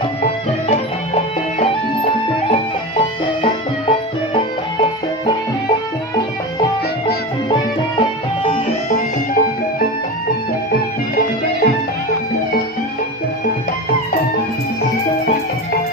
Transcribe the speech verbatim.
(no speech)